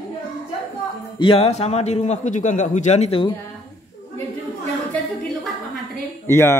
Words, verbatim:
Ya, hujan kok. Iya, sama di rumahku juga nggak hujan itu. Ya, yang hujan tuh di luar Pak Matrim. Iya.